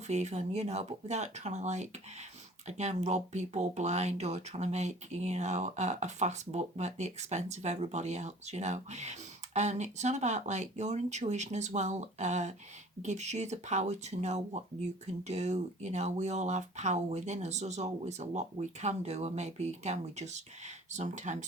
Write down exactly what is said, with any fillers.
even, you know, but without trying to, like, again, rob people blind or trying to make, you know, a, a fast buck at the expense of everybody else, you know. And it's not about, like, your intuition as well uh, gives you the power to know what you can do. You know, we all have power within us. There's always a lot we can do, and maybe, again, we just sometimes